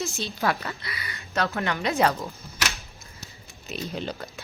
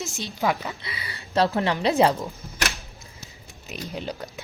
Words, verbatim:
Seat ফাঁকা, তখন আমরা যাব। এই হলো কথা।